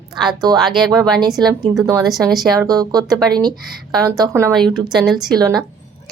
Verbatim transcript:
আর তো আগে একবার বানিয়েছিলাম কিন্তু তোমাদের সঙ্গে শেয়ার করতে পারিনি, কারণ তখন আমার ইউটিউব চ্যানেল ছিল না।